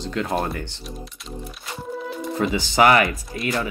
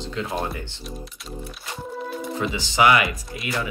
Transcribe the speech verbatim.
It was a good holidays. For the sides, eight out of